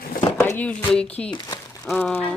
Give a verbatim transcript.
I usually keep um